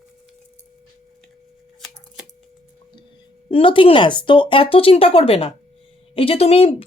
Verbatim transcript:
নথিংনেস, তো এত চিন্তা করবে না। এই যে তুমি